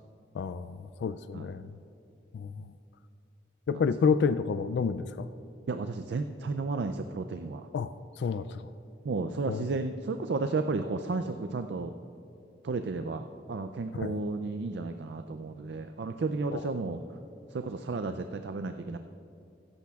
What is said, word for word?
ああ、そうですよね。うん、やっぱりプロテインとかも飲むんですか？いや、私絶対飲まないんですよ、プロテインは。あ、そうなんですか。もうそれは自然に、それこそ私はやっぱりこうさん食ちゃんと取れてれば、あの健康にいいんじゃないかなと思うので、あの基本的に私はもう、それこそサラダ絶対食べないといけない。